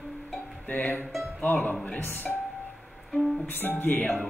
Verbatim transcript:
det er dagene våre. Oksygenet